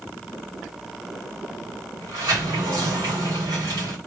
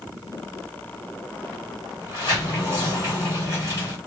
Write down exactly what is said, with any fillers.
(no speech)